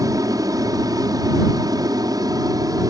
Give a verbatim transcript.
(no speech)